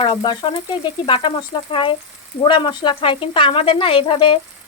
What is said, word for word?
অভ্যাস। অনেকেই দেখি বাটা মশলা খায়, গুঁড়া মশলা খায়, কিন্তু আমাদের না এইভাবে